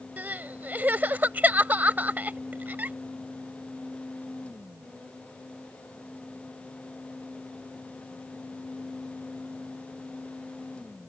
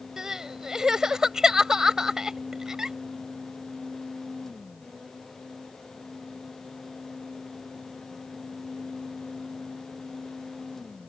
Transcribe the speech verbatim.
God.